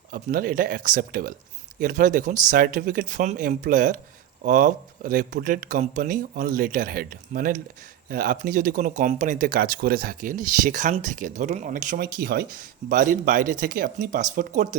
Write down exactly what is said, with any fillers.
আপনার এটা অ্যাকসেপ্টেবল। এরপরে দেখুন certificate from employer of রেপুটেড company on letter head, মানে আপনি যদি কোনো কোম্পানিতে কাজ করে থাকেন সেখান থেকে, ধরুন অনেক সময় কি হয় বাড়ির বাইরে থেকে আপনি পাসপোর্ট করতে